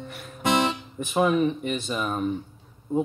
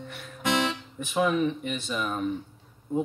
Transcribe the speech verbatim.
This one is um,